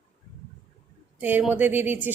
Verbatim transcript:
তো এর মধ্যে দিয়ে দিচ্ছি